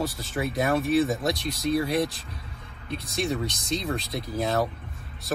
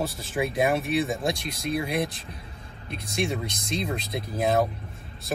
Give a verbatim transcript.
Almost a straight down view that lets you see your hitch. You can see the receiver sticking out.